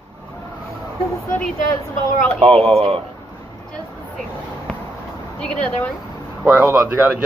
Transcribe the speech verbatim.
This is what he does while we're all eating. Oh, oh, oh. Just the soup. Do you get another one? Wait, hold on. You gotta get